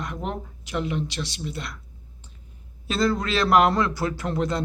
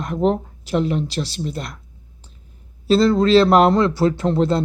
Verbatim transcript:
하고 결론 지었습니다. 이는 우리의 마음을 불평보다